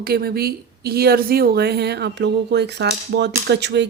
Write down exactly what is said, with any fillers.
के में भी ईयर्स ही हो गए हैं आप लोगों को एक साथ। बहुत ही कछुए